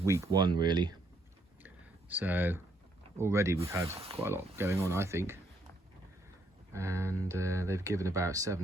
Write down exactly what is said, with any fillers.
week one really. So already we've had quite a lot going on, I think, and uh, they've given about seven